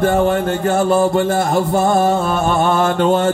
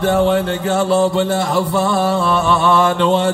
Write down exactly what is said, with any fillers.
والقلب لهفان